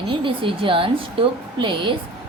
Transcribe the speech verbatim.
Many decisions took place